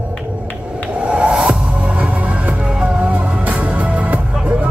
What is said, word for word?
(no speech)